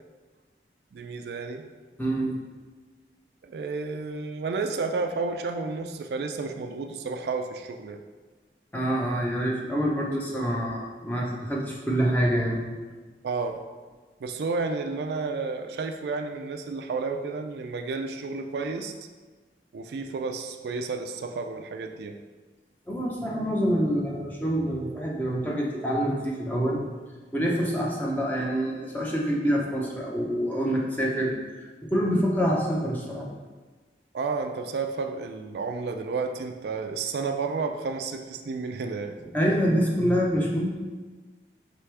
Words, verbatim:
دي ميزة يعني. امم. آه، وانا لسه هتعرف في اول شهر ونص، فلسه مش مضغوط الصراحة أوي في الشغل يعني. اه اه، يعني في الأول برضه لسه ما ما خدتش كل حاجة يعني. اه، بس هو يعني اللي انا شايفه يعني من الناس اللي حواليا وكده ان مجال الشغل كويس، وفي فرص كويسة للسفر والحاجات دي يعني. هو الصراحة معظم الشغل الواحد بيبقى متارجت يتعلم فيه في الأول، وليه فرصة أحسن بقى يعني، سواء شركة كبيرة في مصر أو أول ما تسافر. وكله بيفكر على السفر الصراحة. اه، انت بسبب فرق العملة دلوقتي انت السنة بره بخمس ست سنين من هنا يعني. أيوة، الناس كلها مش